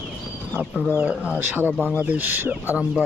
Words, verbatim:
আপনারা সারা বাংলাদেশ আরামবাগ